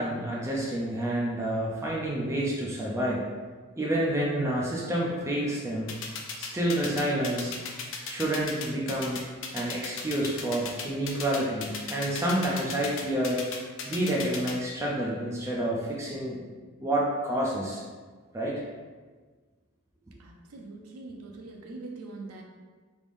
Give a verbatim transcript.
adjusting and uh, finding ways to survive. Even when uh, system fails them, still resilience shouldn't become an excuse for inequality. And sometimes I fear we recognize struggle instead of fixing what causes, right? Absolutely, totally agree with you on that.